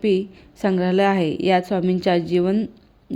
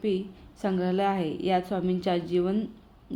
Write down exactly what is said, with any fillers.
P संग्रहालय आहे. यात स्वामींच्या जीवन